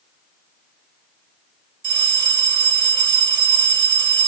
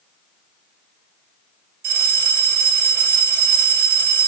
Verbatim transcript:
(no speech)